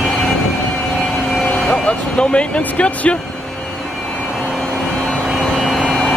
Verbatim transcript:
Well, that's what no maintenance gets you.